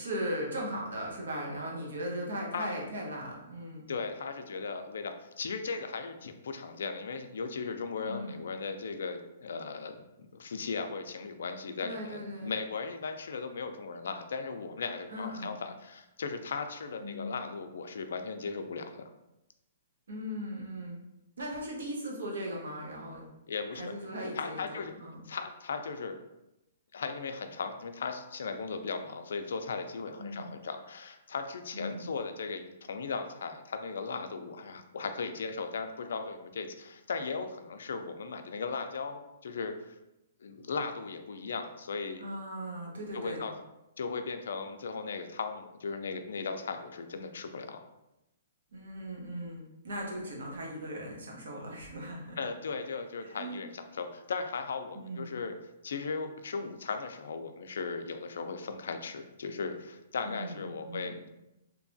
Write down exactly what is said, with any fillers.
是正好的，是吧？然后你觉得这太太太辣了，嗯。对，他是觉得味道，其实这个还是挺不常见的，因为尤其是中国人和美国人的这个呃夫妻啊或者情侣关系在里面，对对对。美国人一般吃的都没有中国人辣，但是我们俩就正好相反，嗯、就是他吃的那个辣度我是完全接受不了的。嗯嗯，那他是第一次做这个吗？然后也不是，还是说他以前他他就是嗯他他就是他因为很长，因为他现在工作比较忙，所以做菜的机会很少很少。他之前做的这个同一道菜，他那个辣度我还我还可以接受，但是不知道为什么这次，但也有可能是我们买的那个辣椒就是嗯辣度也不一样，所以啊，对对就会对，造就会变成最后那个汤就是那个那道菜我是真的吃不了。嗯嗯，那就只能他一个人享受了，是吧？呃，对，就就是他一个人享受，但是还好我们就嗯是其实吃午餐的时候，我们是有的时候会分开吃，就是大概是我嗯会